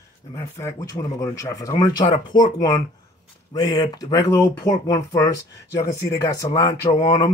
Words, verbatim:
As a matter of fact, which one am I going to try first? I'm going to try the pork one right here, the regular old pork one first. As y'all can see, they got cilantro on them.